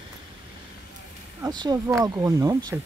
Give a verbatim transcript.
הסביבה האגרונום של